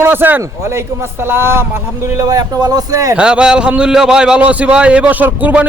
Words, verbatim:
কেমন আছেন? ওয়ালাইকুম আসসালাম। আলহামদুলিল্লাহ ভাই, আপনি ভালো আছেন? হ্যাঁ ভাই আলহামদুলিল্লাহ ভাই ভালো আছি ভাই। এই বছর কুরবানি